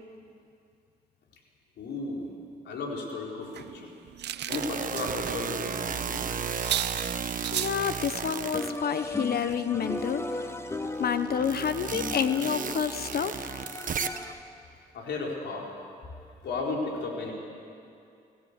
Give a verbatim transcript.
Ooh, I love historical fiction. Any particular author? Yeah, this one was by Hilary Mantel. Mantel, have you read any of her stuff? I've heard of her, but I haven't picked up any.